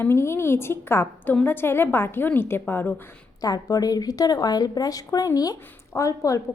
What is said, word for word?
আমি নিয়ে নিয়েছি কাপ, তোমরা চাইলে বাটিও নিতে পারো। তারপর এর ভিতরে অয়েল ব্রাশ করে নিয়ে অল্প অল্প